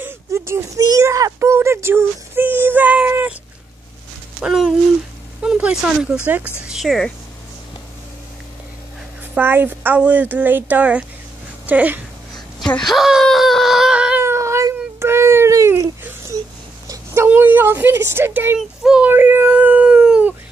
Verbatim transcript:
Did you see that, boo? Did you see that? Wanna, wanna play Sonic oh six? Sure. Five hours later, to, to, I'm burning. Don't we all finish the game for you?